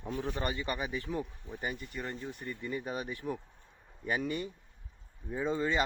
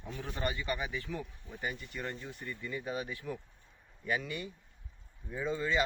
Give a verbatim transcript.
अमृतरावजी काका देशमुख व त्यांचे चिरंजीव श्री दिनेशदादा देशमुख यांनी वेळोवेळी